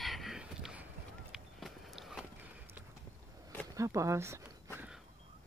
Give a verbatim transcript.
Popeyes.